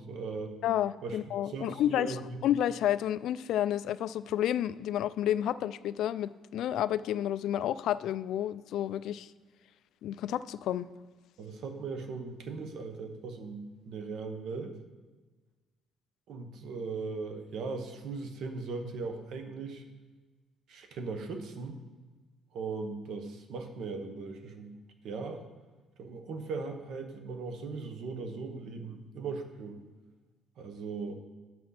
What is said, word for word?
Ja, Äh, weil genau. Und sonst hier Ungleich, irgendwie. Ungleichheit und Unfairness, einfach so Probleme, die man auch im Leben hat dann später mit, ne, Arbeitgebern oder so, die man auch hat irgendwo, so wirklich in Kontakt zu kommen. Aber das hat man ja schon im Kindesalter etwas und in der realen Welt. Und äh, ja, das Schulsystem sollte ja auch eigentlich Kinder schützen. Und das macht man ja dadurch nicht. Und ja, ich glaube, Unfairheit wird man auch sowieso so oder so im Leben immer spüren. Also.